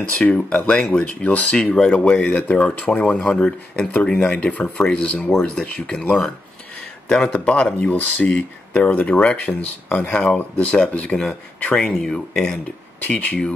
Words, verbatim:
into a language, you'll see right away that there are two thousand one hundred thirty-nine different phrases and words that you can learn. Down at the bottom you will see there are the directions on how this app is going to train you and teach you